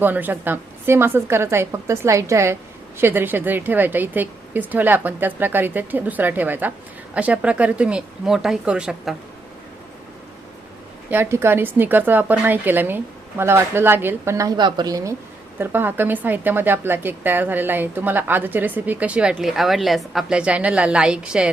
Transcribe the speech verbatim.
बनवू शकता. सेम असंच करायचं आहे, फक्त स्लाइड ज्या आहे शेजारी शेजारी ठेवायच्या. इथे एक पीस ठेवला आपण, त्याच प्रकारे इथे दुसरा ठेवायचा. अशा प्रकारे तुम्ही मोठाही करू शकता. या ठिकाणी स्निकरचा वापर नाही केला मी, मला वाटलं लागेल पण नाही वापरली मी. तर पहा, कमी साहित्यामध्ये आपला केक तयार झालेला आहे. तुम्हाला आजची रेसिपी कशी वाटली? आवडल्यास आपल्या चॅनलला लाईक, शेअर